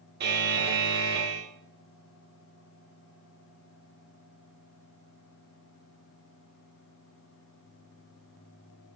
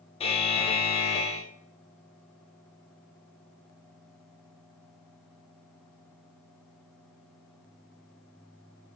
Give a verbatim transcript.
(no speech)